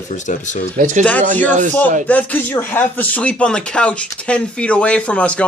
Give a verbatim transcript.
First episode. That's because you're on the other side. That's because you're half asleep on the couch ten feet away from us going,